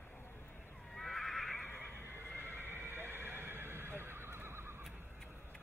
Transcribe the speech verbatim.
(no speech)